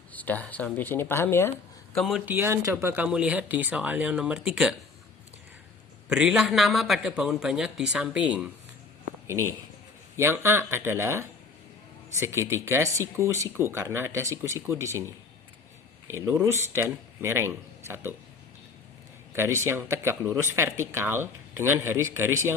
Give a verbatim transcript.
Sudah sampai sini paham ya? Kemudian coba kamu lihat di soal yang nomor tiga. Berilah nama pada bangun banyak di samping. Ini. Yang A adalah segitiga siku-siku karena ada siku-siku di sini. Ini lurus dan mereng. Satu. Garis yang tegak lurus vertikal dengan garis-garis yang